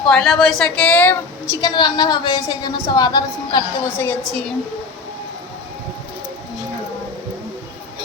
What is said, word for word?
পয়লা বৈশাখে চিকেন রান্না হবে, সেই জন্য সব আদা রসুন কাটতে বসে গেছি।